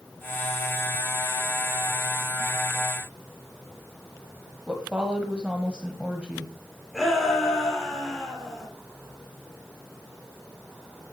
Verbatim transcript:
What followed was almost an orgy.